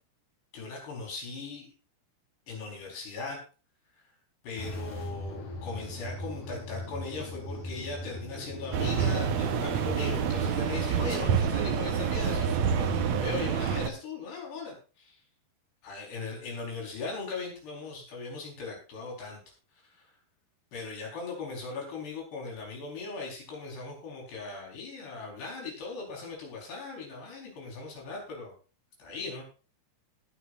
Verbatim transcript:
Yo la conocí en la universidad, pero comencé a contactar con ella fue porque ella termina siendo amiga de un amigo mío. Entonces ella me dice, oye, vamos a salir con esta amiga. Cuando me veo, yo, ah, eras tú, ah, hola. Ah, En, el- en la universidad nunca habíamos, habíamos interactuado tanto. Pero ya cuando comenzó a hablar conmigo, con el amigo mío, ahí sí comenzamos como que a, ir a hablar y todo, pásame tu WhatsApp y la vaina y comenzamos a hablar, pero hasta ahí, ¿no?